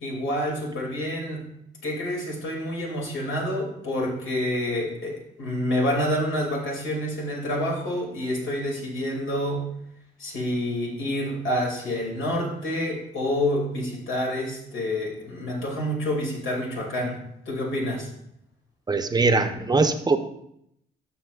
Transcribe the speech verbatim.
Igual, súper bien. ¿Qué crees? Estoy muy emocionado porque eh, me van a dar unas vacaciones en el trabajo y estoy decidiendo si ir hacia el norte o visitar este... Me antoja mucho visitar Michoacán. ¿Tú qué opinas? Pues mira, no es poco.